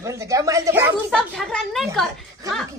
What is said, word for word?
बोल दे क्या माइल दे तू सब झगड़ा नहीं कर। हां